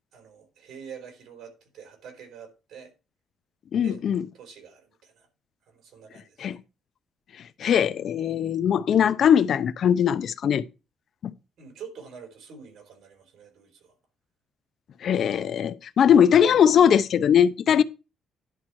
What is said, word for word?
あの平野が広がってて畑があって、でうんうん。都市があるみたいな、あのそんな感じですね。へえ、もう田舎みたいな感じなんですかね。うん、ちょっと離れるとすぐ田舎になりますね、ドイツは。へえ。まあでもイタリアもそうですけどね。イタリ